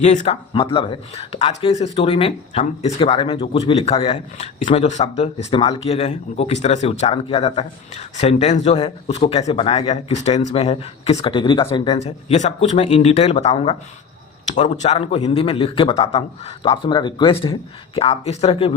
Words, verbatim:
ये इसका मतलब है। तो आज के इस स्टोरी में हम इसके बारे में जो कुछ भी लिखा गया है, इसमें जो शब्द इस्तेमाल किए गए हैं उनको किस तरह से उच्चारण किया जाता है, सेंटेंस जो है उसको कैसे बनाया गया है, किस टेंस में है, किस कैटेगरी का सेंटेंस है, ये सब कुछ मैं इन डिटेल बताऊँगा और उच्चारण को हिंदी में लिख के बताता हूँ। तो आपसे मेरा रिक्वेस्ट है कि आप इस तरह के